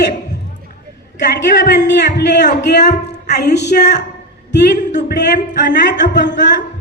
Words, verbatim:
गाडगेबाबांनी आपले अवघे आयुष्य दीन दुबळे अनाथ अपंग